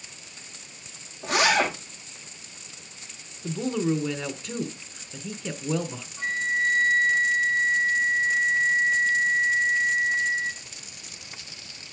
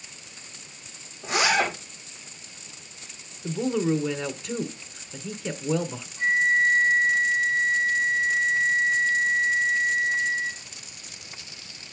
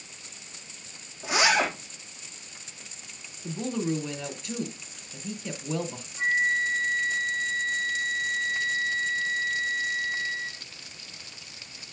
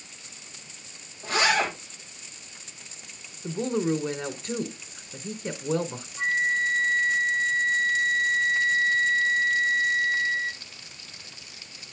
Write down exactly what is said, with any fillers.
The Boolaroo went out too, but he kept well behind.